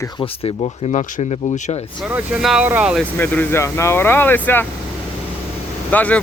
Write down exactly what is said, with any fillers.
хвости, бо інакше не виходить. Коротше, наорались ми, друзі, наоралися. Навіть